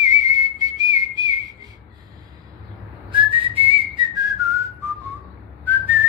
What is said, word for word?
(no speech)